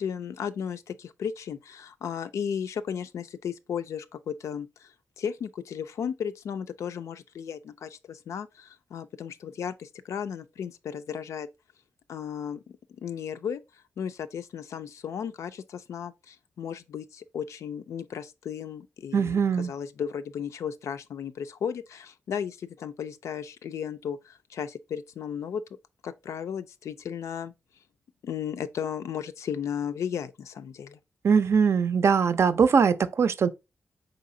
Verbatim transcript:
м, одной из таких причин. А, и еще, конечно, если ты используешь какую-то технику, телефон перед сном, это тоже может влиять на качество сна, а, потому что вот яркость экрана, она, в принципе, раздражает а, нервы, ну и, соответственно, сам сон, качество сна может быть очень непростым, и, Мгм. казалось бы, вроде бы ничего страшного не происходит, да, если ты там полистаешь ленту часик перед сном, но вот, как правило, действительно, м, это может сильно влиять на самом деле. Мгм. Да, да, бывает такое, что